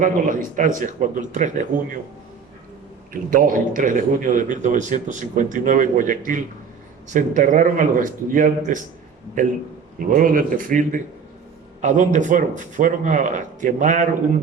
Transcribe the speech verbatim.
Dando las distancias, cuando el tres de junio, el dos y el tres de junio de mil novecientos cincuenta y nueve en Guayaquil, se enterraron a los estudiantes el, luego del desfile, ¿a dónde fueron? Fueron a quemar un